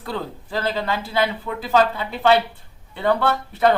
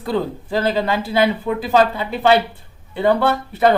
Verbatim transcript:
করুন। Ninety nine forty five thirty five এই number start